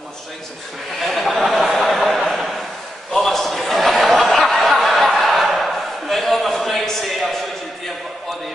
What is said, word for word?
Thomas Jacobs. Thomas. Nej, Thomas Jacobs säger absolut inte.